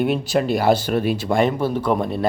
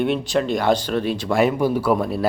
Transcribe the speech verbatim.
దీవించండి, ఆశీర్వదించి మహిమ పొందుకోమని